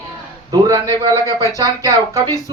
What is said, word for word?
दूर रहने वाला का पहचान क्या है? कभी